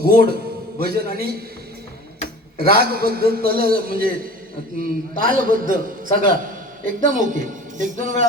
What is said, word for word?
गोड भजन आणि रागबद्ध तल म्हणजे तालबद्ध सगळा एकदम ओके. एक दोन वेळा